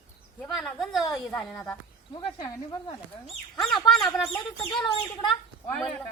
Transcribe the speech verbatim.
हे पाना गंज हे झाले ना आता. मग शेंगा निघून झाल्या का? हा ना पाना पण आपल्या तिथं गेलो नाही तिकडं.